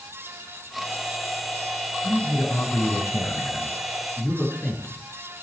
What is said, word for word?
I don't need to offer you a point, man. You look faint.